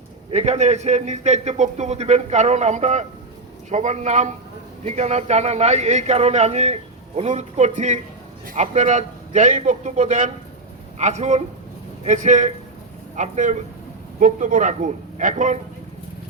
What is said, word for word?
এখানে এসে নিজ দায়িত্বে বক্তব্য দিবেন, কারণ আমরা সবার নাম ঠিকানা জানা নাই। এই কারণে আমি অনুরোধ করছি আপনারা যেই বক্তব্য দেন আসুন, এসে আপনি বক্তব্য রাখুন। এখন